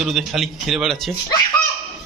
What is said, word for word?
রোদে খালি খেলে বেড়াচ্ছে।